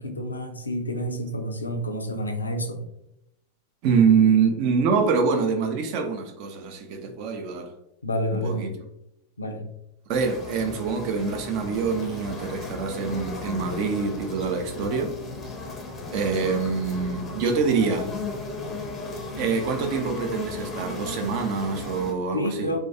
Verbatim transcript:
poquito más si tienes información, cómo se maneja eso. Mm, no, pero bueno, de Madrid sé algunas cosas, así que te puedo ayudar Vale, un vale, poquito. vale. A ver, em, supongo que vendrás en avión y aterrizarás en, en Madrid y toda la historia. Em, yo te diría, eh, ¿cuánto tiempo pretendes estar? ¿Dos semanas o algo Sí, así? yo